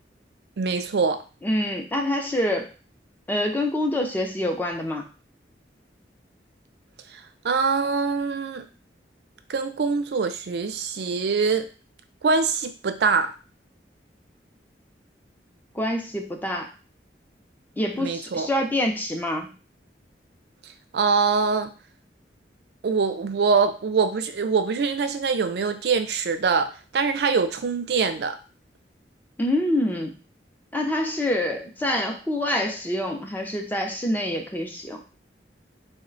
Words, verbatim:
没错。嗯，那它是呃跟工作学习有关的吗？嗯，跟工作学习关系不大。关系不大，也不需需没错。要电池吗？呃，我我我不确我不确定它现在有没有电池的，但是它有充电的。嗯，那它是在户外使用还是在室内也可以使用？